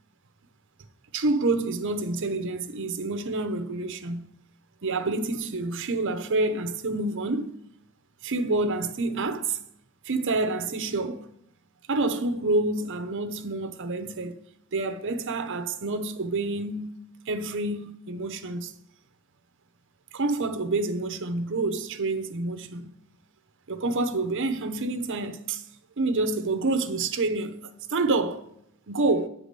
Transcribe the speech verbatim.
True growth is not intelligence, it is emotional regulation. The ability to feel afraid and still move on, feel bored and still act, feel tired and still show up. Adults who grows are not more talented. They are better at not obeying every emotions. Comfort obeys emotion, growth trains emotion. Your comfort will be, "Eh, I'm feeling tired. Let me just say," but growth will strain you. Stand up, go.